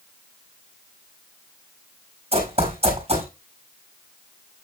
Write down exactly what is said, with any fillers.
(no speech)